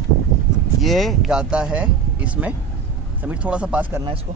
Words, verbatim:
ये जाता है इसमें। समीर थोड़ा सा पास करना है इसको।